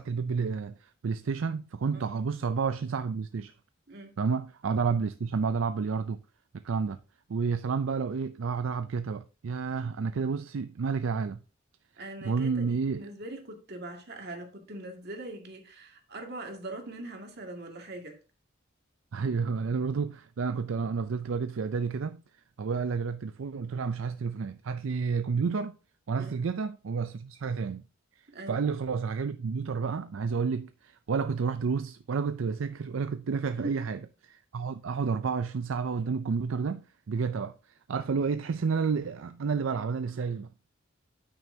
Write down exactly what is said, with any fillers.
البيت بلاي بلاي ستيشن، فكنت مم. هبص اربعة وعشرين ساعه في البلاي ستيشن. مم. فاهمه؟ اقعد العب بلاي ستيشن، بقعد العب بلياردو، الكلام ده. ويا سلام بقى لو ايه، لو اقعد العب جاتا بقى، ياه انا كده بصي ملك العالم. انا جاتا المهم دي ايه، بالنسبه لي كنت بعشقها، انا كنت منزله يجي اربع اصدارات منها مثلا ولا حاجه. ايوه انا برضو. لا انا كنت، انا فضلت بقى، جيت في اعدادي كده ابويا قال لي اجيب لك تليفون، قلت له لا مش عايز تليفونات، هات لي كمبيوتر وانزل مم. جاتا وبس، مش عايز حاجه تاني. فقال لي ايوه. خلاص انا هجيب لك كمبيوتر بقى. انا عايز اقول لك، ولا كنت بروح دروس ولا كنت بذاكر ولا كنت نافع في اي حاجه، اقعد اقعد اربعة وعشرين ساعه بقى قدام الكمبيوتر ده بجاتا بقى. عارفه اللي هو ايه، تحس ان انا اللي انا اللي بلعب، انا اللي سايق بقى.